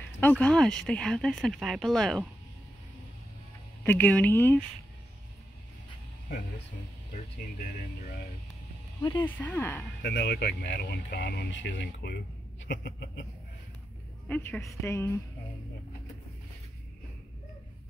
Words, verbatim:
Oh gosh, they have this in Five Below. The Goonies. And this one, thirteen Dead End Drive. What is that? Doesn't that look like Madeline Kahn when she was in Clue? Interesting. Um,